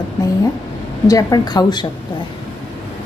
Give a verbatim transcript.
नाही आहे, म्हणजे आपण खाऊ शकतो आहे.